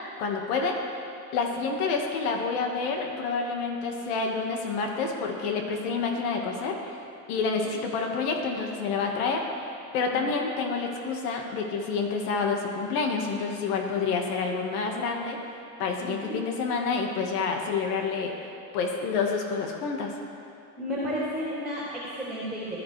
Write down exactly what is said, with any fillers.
cuando puede. La siguiente vez que la voy a ver probablemente sea el lunes o martes porque le presté mi máquina de coser y la necesito para un proyecto, entonces me la va a traer. Pero también tengo la excusa de que el siguiente sábado es su cumpleaños, entonces igual podría hacer algo más grande para el siguiente fin de semana y pues ya celebrarle pues las dos cosas juntas. Me parece una excelente idea.